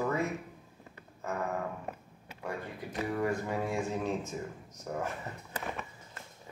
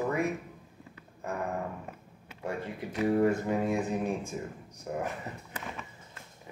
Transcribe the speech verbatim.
three, um, but you could do as many as you need to. So